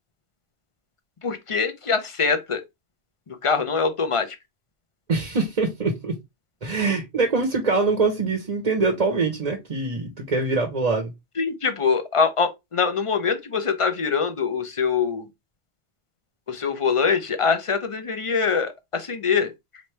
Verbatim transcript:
Por que que a seta do carro não é automática? Não é como se o carro não conseguisse entender atualmente, né? Que tu quer virar pro lado. Sim, tipo, a- a- na- no momento que você tá virando o seu, o seu volante, a seta deveria acender.